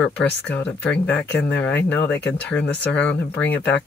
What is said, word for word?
Briscoe to bring back in there. I know they can turn this around and bring it back